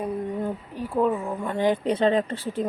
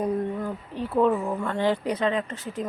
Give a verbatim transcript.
ই করবো, মানে প্রেসারে একটা সিটি